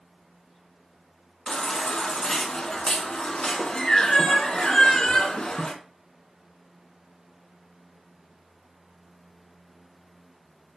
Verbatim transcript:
(no speech)